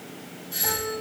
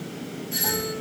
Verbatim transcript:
(no speech)